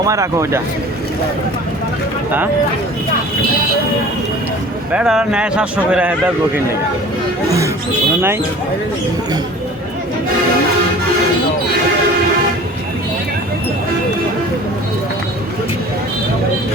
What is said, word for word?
কমায় রাখো ওইটা। হ্যাঁ বেড়া নেয় সাতশো করে বেচবো কিনে কোনো নাই।